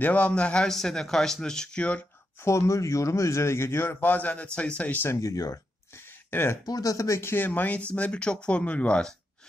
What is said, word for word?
Devamlı her sene karşımıza çıkıyor. Formül yorumu üzerine geliyor. Bazen de sayısal işlem geliyor. Evet, burada tabii ki manyetizmada birçok formül var.